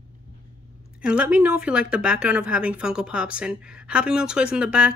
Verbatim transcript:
And let me know if you like the background of having Funko Pops and Happy Meal toys in the back.